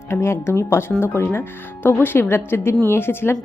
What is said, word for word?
আমি একদমই পছন্দ করি না, তবু শিবরাত্রির দিন নিয়ে এসেছিলাম।